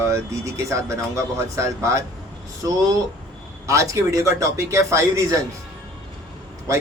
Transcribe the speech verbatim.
दीदी के साथ बनाऊंगा बहुत साल बाद। सो so, आज के वीडियो का टॉपिक है फाइव रीजंस